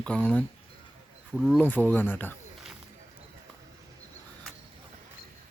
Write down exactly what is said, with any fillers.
കാണാൻ ഫുള്ളും ഫോഗാണ് കേട്ടോ.